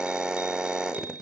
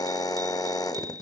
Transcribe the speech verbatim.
(no speech)